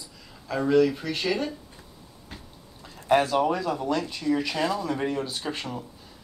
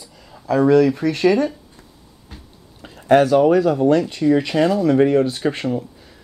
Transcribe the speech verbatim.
I really appreciate it. As always, I'll have a link to your channel in the video description